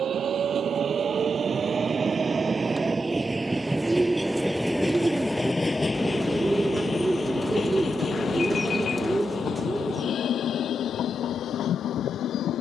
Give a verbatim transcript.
(no speech)